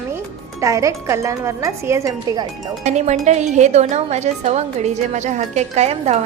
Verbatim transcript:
मी direct कल्लांवरनं C S M T गाठलो. आणि मंडळी, हे दोन माझे सवंगडी जे माझ्या हाकेक कायम धाव